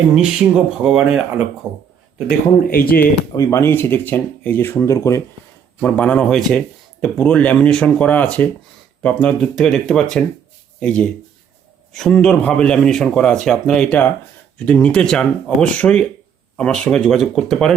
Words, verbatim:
নৃসিংহ ভগবানের আলক্ষ্য। তো দেখুন এই যে আমি বানিয়েছি, দেখছেন এই যে সুন্দর করে আমার বানানো হয়েছে। তো পুরো ল্যামিনেশন করা আছে। তো আপনারা দূর থেকে দেখতে পাচ্ছেন এই যে সুন্দরভাবে ল্যামিনেশন করা আছে। আপনারা এটা যদি নিতে চান অবশ্যই আমার সঙ্গে যোগাযোগ করতে পারেন।